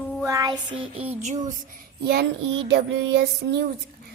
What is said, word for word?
U I C E juice, N E W S news.